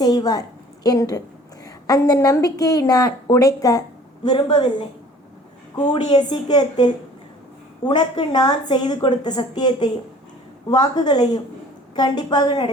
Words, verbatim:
செய்வார் என்று. அந்த நம்பிக்கையை நான் உடைக்க விரும்பவில்லை. கூடிய சீக்கிரத்தில் உனக்கு நான் செய்து கொடுத்த சத்தியத்தையும் வாக்குகளையும் கண்டிப்பாக நட